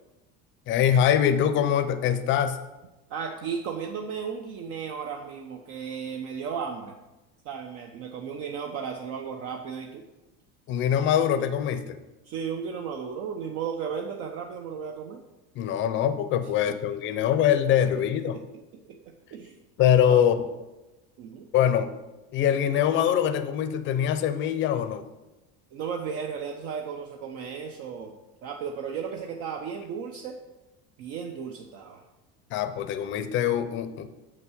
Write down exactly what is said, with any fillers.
Hey Javi, ¿tú cómo estás? Aquí comiéndome un guineo ahora mismo que me dio hambre. ¿Sabes? Me, me comí un guineo para hacerlo algo rápido. ¿Y tú? ¿Un guineo maduro te comiste? Sí, un guineo maduro. Ni modo que venga tan rápido me lo voy a comer. No, no, porque puede ser un guineo verde hervido. No. Pero, Ujú. bueno, ¿y el guineo maduro que te comiste tenía semilla o no? No me fijé, en realidad tú sabes cómo se come eso rápido. Pero yo lo que sé que estaba bien dulce. Bien dulce estaba. Ah, pues te comiste un, un-